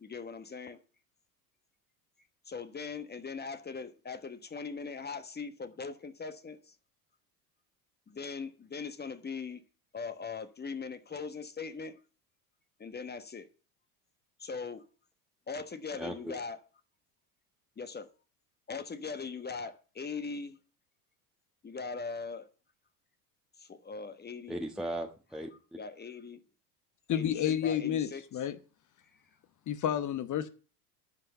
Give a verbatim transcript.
You get what I'm saying? So then, and then after the after the twenty minute hot seat for both contestants, then then it's gonna be a, a three minute closing statement, and then that's it. So altogether, okay. you got yes, sir. Altogether, you got eighty. You got a uh, uh, eighty. Eighty-five. Eight. You got eighty. It'll be eighty-eight minutes, right? You following the verse?